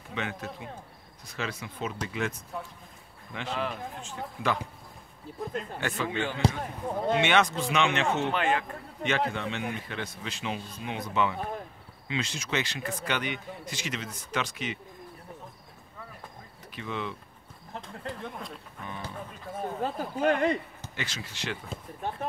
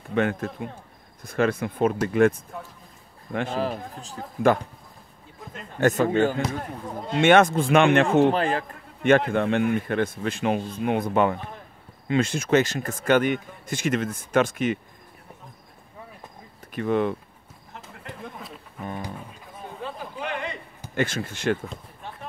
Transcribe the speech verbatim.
БНТ-то с Харисън Форд беглеците. Знаеш ли? А, да. Е, това гледа. Ми аз го знам няколко... Як е, да, мен ми хареса. Беше много, много забавен. Имаш всичко екшен, каскади, всички деветдесетарски такива... екшен клишета.